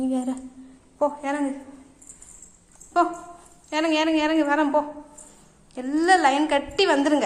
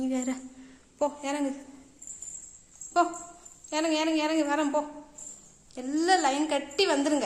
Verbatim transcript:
நீ வேற போ இறங்கு போ இறங்கு இறங்கு இறங்கு வரேன் போ எல்லாம் லைன் கட்டி வந்துடுங்க.